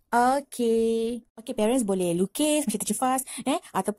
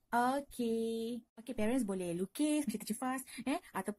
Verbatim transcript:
Okey. Okey, parents boleh lukis macam teacher Faz, eh? Ataupun